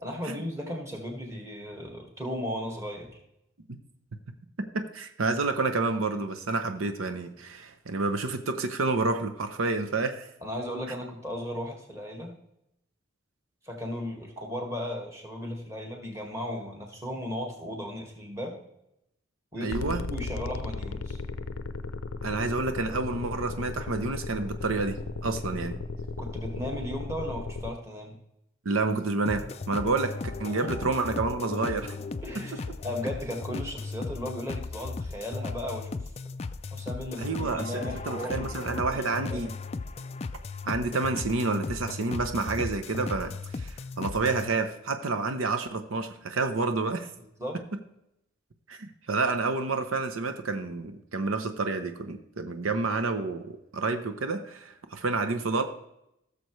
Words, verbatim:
انا احمد يونس ده كان مسبب لي آه، تروما وانا صغير. انا عايز اقول لك انا كمان برضو، بس انا حبيته يعني. يعني بقى بشوف التوكسيك فيلم بروح له حرفيا، فاهم؟ انا عايز اقول لك انا كنت اصغر واحد في العيله، فكانوا ال- الكبار بقى الشباب اللي في العيله بيجمعوا نفسهم ونقعد في اوضه ونقفل الباب ويدخلوا ايوه. ويشغلوا احمد يونس. انا عايز اقول لك انا اول مره سمعت احمد يونس كانت بالطريقه دي اصلا يعني. كنت بتنام اليوم ده ولا ما كنتش بتعرف تنام؟ لا ما كنتش بنام، ما انا بقول لك كان جايب لي تروما انا كمان وانا صغير. انا بجد كانت كل الشخصيات اللي هو بيقول لك كنت بقعد اتخيلها بقى واشوف حسام اللي بيقول ايوه، اصل انت امبارح متخيل و... مثلا انا واحد عندي عندي ثماني سنين ولا تسع سنين بسمع حاجه زي كده، فانا انا طبيعي هخاف، حتى لو عندي عشرة اتناشر هخاف برضه بقى. بالظبط. فلا انا اول مره فعلا سمعته كان كان بنفس الطريقه دي، كنت متجمع انا وقرايبي وكده، حرفيا قاعدين في دار،